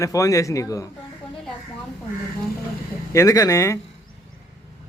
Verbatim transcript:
phone చేసి నీకు ఎందుకని